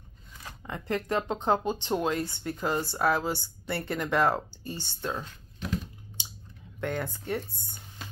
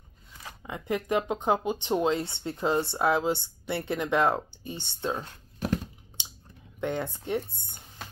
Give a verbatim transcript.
I picked up a couple toys because I was thinking about Easter baskets.